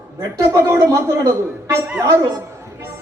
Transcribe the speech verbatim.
ಬೆಟ್ಟ ಪಕ್ಕ ಕೂಡ ಮಾತನಾಡೋದು ಯಾರು?